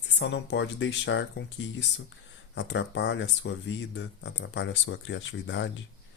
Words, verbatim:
Você só não pode deixar com que isso atrapalhe a sua vida, atrapalhe a sua criatividade.